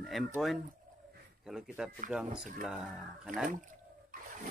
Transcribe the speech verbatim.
endpoint kalau kita pegang sebelah kanan